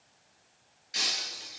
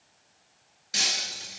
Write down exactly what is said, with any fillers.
(no speech)